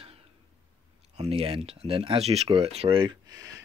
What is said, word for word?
on the end, and then as you screw it through,